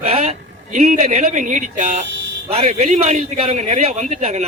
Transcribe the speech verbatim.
இந்த நிலைமை நீடிச்சா வர வெளி மாநிலத்துக்காரங்க நிறைய வந்துட்டாங்கன்னா